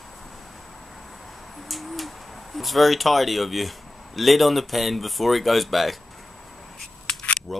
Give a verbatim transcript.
It's very tidy of you. Lid on the pen before it goes back.